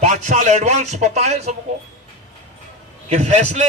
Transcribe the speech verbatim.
पांच साल एडवांस पता है सबको कि फैसले